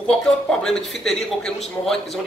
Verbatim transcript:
Qualquer outro problema de fiteria, qualquer lúcia, hemorroide, prisão de